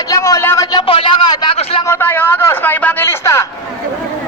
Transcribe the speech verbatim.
Lakad lang o, lakad lang po, lakad. Agos lang po tayo, agos, pa ibangilista.